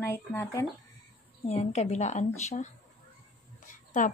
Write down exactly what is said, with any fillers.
night natin. Ayan, kabilaan siya. Tapos